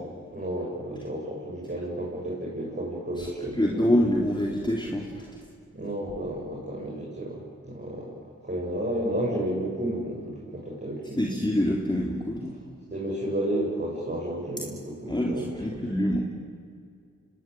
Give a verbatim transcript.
Ouais, j'ai entendu carrément qu'on était payé pour le moto électrique. Le drone, mais en réalité, je pense. Non, on va, on va quand même éviter, ouais. Euh, Après, il y en a, il y en a un que j'aimais beaucoup, mais bon, je vais te contenter avec lui. C'était qui déjà que t'aimais beaucoup, toi? C'était Monsieur Vallée, le coureur qui soit argenté, j'aimais beaucoup Ouais, je me Monsieur Vallée. souviens plus de lui, moi.